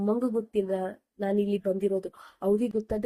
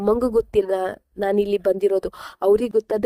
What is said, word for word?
ಅಮ್ಮಂಗೂ ಗೊತ್ತಿಲ್ಲ ನಾನಿಲ್ಲಿ ಬಂದಿರೋದು, ಅವ್ರಿಗೆ ಗೊತ್ತಾದ್ರೆ